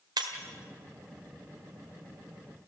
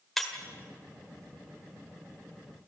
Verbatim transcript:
(no speech)